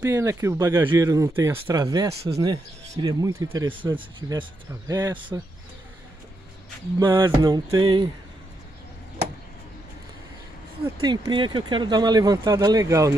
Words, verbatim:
Pena que o bagageiro não tem as travessas, né? Seria muito interessante se tivesse a travessa, mas não tem. Uma temprinha que eu quero dar uma levantada legal, né?